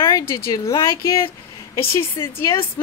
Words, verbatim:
Did you like it? And she said, yes,